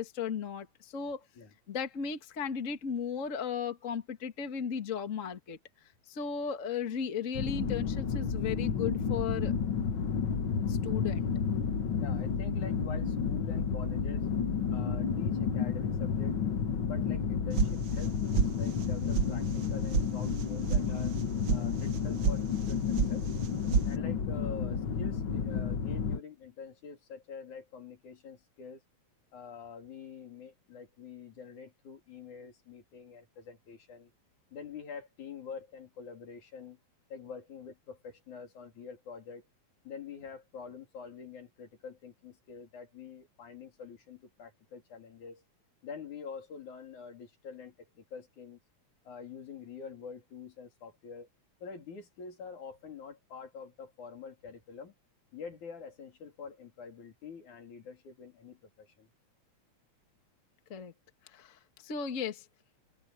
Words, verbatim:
or not. So yeah, that makes candidate more uh, competitive in the job market. So uh, re- really internships is very good for student. yeah. I think like while school and colleges uh, teach academic subject, but like internship help like develop practical and soft skills that are uh, critical for future success. And like uh, skills uh, gained during internships, such as like communication skills, uh, we may like we generate through emails, meeting, and presentation. Then we have teamwork and collaboration, like working with professionals on real projects. Then we have problem solving and critical thinking skills, that we finding solution to practical challenges. Then we also learn uh, digital and technical skills, uh, using real world tools and software. So like these skills are often not part of the formal curriculum, yet they are essential for employability and leadership in any profession. Correct. So yes,